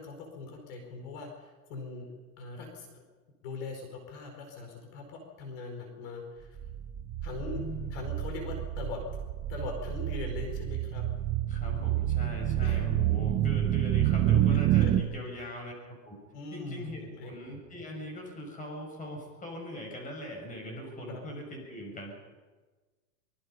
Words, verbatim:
เขาก็คงเข้าใจคุณ เพราะว่าคุณ อ่า รัก ษ ดูแลสุขภาพ รักษาสุขภาพ เพราะทำงานหนักมา ทั้ง ทั้ง เขาเรียกว่าตลอด ตลอดทั้งเดือนเลยใช่ไหมครับ? ครับผม ใช่ ๆ โอ้โฮ เกินเดือนอีกครับ เดี๋ยวก็น่าจะอีกยาว ๆ เลยครับผม อืจริง ๆ เหตุผลม ที่อันนี้ ก็คือเขา เขา เขาเหนื่อยกันนั่นแหละ เหนื่อยกันทุกคน ครับ ก็เลยไปดื่มกัน